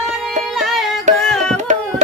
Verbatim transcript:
(no speech)